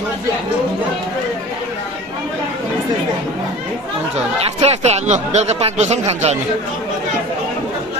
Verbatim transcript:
हुन्छ आस्ते आस्ते हाल्नु बेलुका पाँच बजीसम्म खान्छ हामी